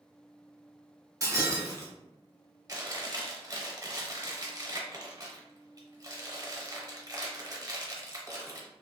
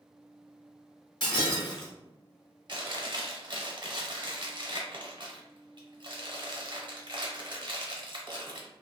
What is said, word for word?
(no speech)